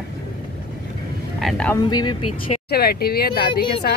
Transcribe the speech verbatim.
And अम्बी भी पीछे बैठी हुई है दादी के साथ।